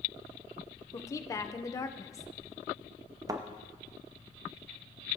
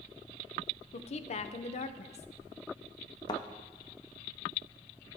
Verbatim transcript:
We'll keep back in the darkness.